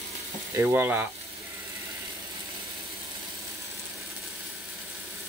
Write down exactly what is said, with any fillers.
Et voilà.